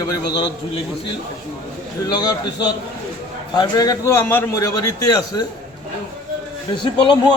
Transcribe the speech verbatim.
মরিয়াবাড়ি বজাৰত জুই লাগিছিল। জুই লগাৰ পিছত ফায়াৰ ব্ৰিগেডটো আমাৰ মৰিয়াবাড়িতে আছে। বেছি পলম হোৱা